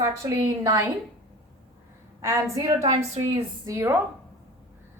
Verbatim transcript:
actually nine, and zero times three is zero.